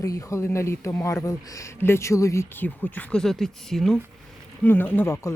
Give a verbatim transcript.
Приїхали на літо Марвел для чоловіків. Хочу сказати ціну. Ну, нова колекція.